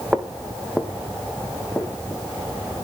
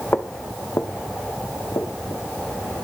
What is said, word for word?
(no speech)